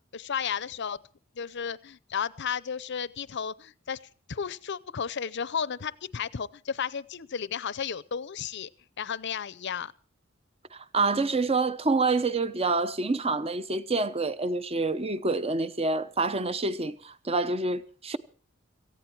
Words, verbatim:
刷牙的时候吐，就是然后他就是低头在吐漱口水之后呢，他一抬头就发现镜子里面好像有东西，然后那样一样。啊，就是说通过一些就是比较寻常的一些见鬼，呃，就是遇鬼的那些发生的事情，对吧？就是